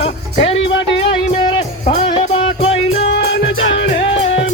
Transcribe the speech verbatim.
तेरी वडियाई मेरे साहिबा कोई ना न जाने